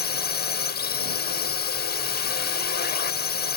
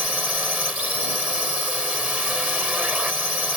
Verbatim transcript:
(no speech)